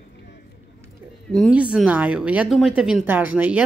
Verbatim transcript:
Не знаю. Я думаю, это винтажное. Я